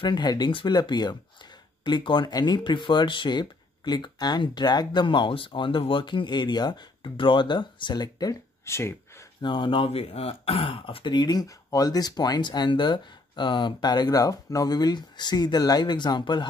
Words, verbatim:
different headings will appear. Click on any preferred shape, click and drag the mouse on the working area to draw the selected shape. Now, now we, uh, after reading all these points and the uh, paragraph, now we will see the live example